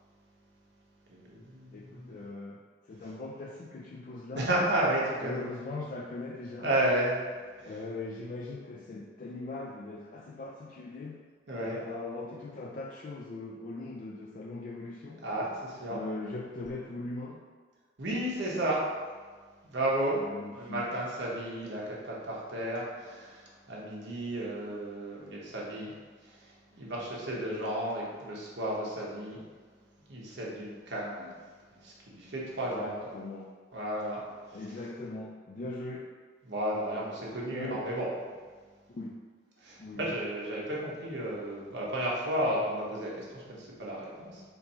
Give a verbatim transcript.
Écoute, euh, c'est un bon principe que tu poses là. Ah ouais, tu connais. Malheureusement, je la connais déjà. Ouais, Euh, j'imagine que cet animal devait être assez particulier. Elle a, ouais. elle a inventé tout un tas de choses au, au long de, de sa longue évolution. Ah, c'est sûr. Euh, j'opterais pour l'humain. Oui, c'est ça. Bravo. Le Magnifique. matin de sa vie, il a quatre pattes par terre. À midi, euh, et de sa vie, il marche sur ses deux jambes. Et le soir de sa vie, il sert d'une canne, ce qui lui fait trois jambes. Exactement. Voilà. Exactement. Bien joué. Bon, de rien, bon, c'est connu, hein, Ouais, mais bon. oui, oui, Là, oui. je- j'avais pas compris. Euh, bah, la première fois, on m'a posé la question, je connaissais pas la réponse.